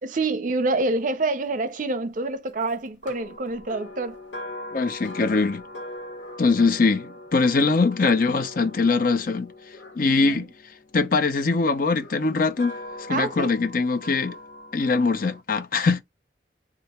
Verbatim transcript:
Sí, y uno, el jefe de ellos era chino, entonces les tocaba así con el, con el traductor. Ay, sí, qué horrible. Entonces sí, por ese lado te hallo bastante la razón. ¿Y te parece si jugamos ahorita en un rato? Es que me Ah, acordé sí. que tengo que ir a almorzar. Ah,